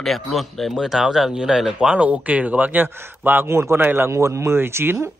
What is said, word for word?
đẹp luôn. Đấy, mới tháo ra như này là quá là ok rồi các bác nhá. Và nguồn con này là nguồn mười chín